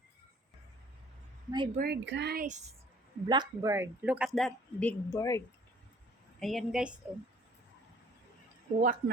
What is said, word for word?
My bird, guys. Blackbird. Look at that big bird. Ayan, guys. Oh. Uwak na.